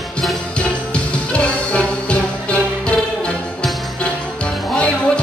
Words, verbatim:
(no speech)